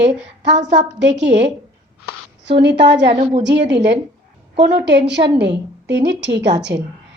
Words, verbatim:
Thums up দেখিয়ে সুনিতা যেন বুঝিয়ে দিলেন কোনো টেনশন নেই, তিনি ঠিক আছেন।